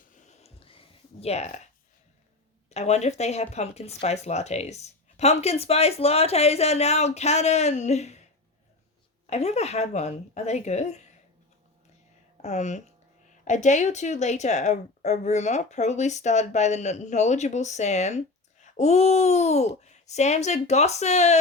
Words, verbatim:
Yeah. I wonder if they have pumpkin spice lattes. Pumpkin spice lattes are now canon! I've never had one. Are they good? Um, a day or two later, a, a rumor, probably started by the knowledgeable Sam. Ooh! Sam's a gossip!